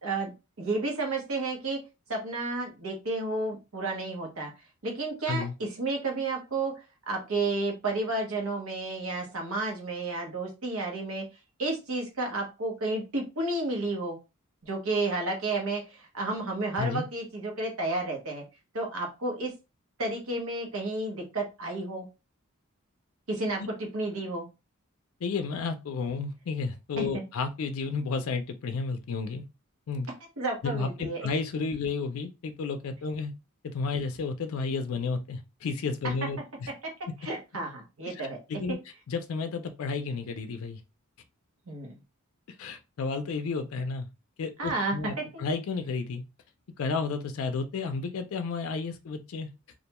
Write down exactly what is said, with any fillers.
अ, ये भी समझते हैं कि सपना देखते हैं वो पूरा नहीं होता। लेकिन क्या हाँ जी। इसमें कभी आपको आपके परिवारजनों में या समाज में या दोस्ती-यारी में इस चीज़ का आपको कहीं टिप्पणी मिली हो? जो कि हालाँकि हमें हम हमें हाँ हर जी। वक़्त ये चीज़ों के लिए तैयार रहते हैं। तो आपको इस तरीके में कहीं दिक्कत आई हो? किसी ने आपको टिप्पणी दी हो? देखिए, मैं आपको कहूँ, ठीक है, तो आपके जीवन में बहुत सारी टिप्पणियाँ मिलती होंगी। हुँ, सबको जब आपकी मिलती है। पढ़ाई शुरू ही गई होगी, एक तो लोग कहते होंगे कि तुम्हारे जैसे होते तो आई ए एस बने होते, पी सी एस बने होते। हाँ, हाँ, ये तो लेकिन है। जब समय था तब पढ़ाई क्यों नहीं करी थी भाई? हुँ। सवाल तो ये भी होता है ना कि उस हाँ। समय आपने पढ़ाई क्यों नहीं करी थी? कि करा होता तो शायद होते, हम भी कहते हैं हम आई ए एस के बच्चे हैं।